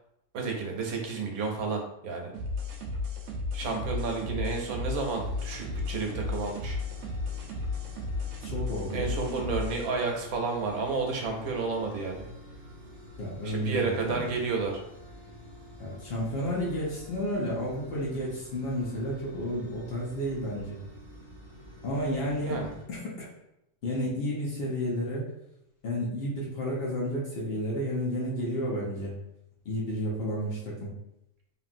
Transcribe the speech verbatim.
Ötekine de sekiz milyon falan yani. Şampiyonlar Ligi'ne en son ne zaman düşük bütçeli bir takım almış? Son en son bunun örneği Ajax falan var ama o da şampiyon olamadı yani. yani işte bir yere kadar geliyorlar. Yani Şampiyonlar Ligi açısından öyle, Avrupa Ligi açısından mesela çok o, o tarz değil bence. Ama yani ya yani iyi bir seviyelere, yani iyi bir para kazanacak seviyelere yani yine geliyor bence iyi bir yapılanmış takım.